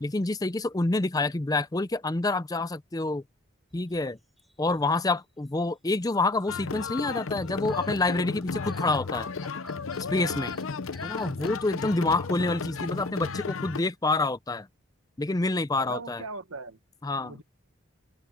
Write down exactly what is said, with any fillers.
लेकिन जिस तरीके से उनने दिखाया कि ब्लैक होल के अंदर आप जा सकते हो, ठीक है, और वहां से आप वो एक जो वहां का वो सीक्वेंस नहीं याद आता है जब वो अपने लाइब्रेरी के पीछे खुद खड़ा होता है स्पेस में, है, वो तो एकदम दिमाग खोलने वाली चीज थी। मतलब अपने बच्चे को खुद देख पा रहा होता है लेकिन मिल नहीं पा रहा होता है, होता है? हाँ